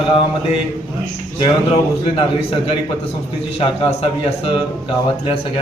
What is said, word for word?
गावामध्ये जयवंतराव भोसले नागरी सहकारी पतसंस्थेची शाखा असावी असं गावातल्या सगळ्या